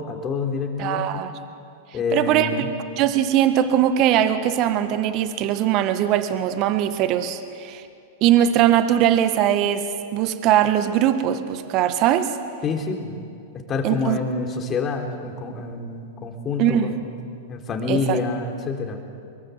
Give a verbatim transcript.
a todos directamente. Claro. Pero por ejemplo, Eh, yo sí siento como que hay algo que se va a mantener y es que los humanos igual somos mamíferos y nuestra naturaleza es buscar los grupos, buscar, ¿sabes? sí, sí, po, estar como Entonces, en sociedad, en, con- en conjunto, con- mm, en familia, exacto. etcétera.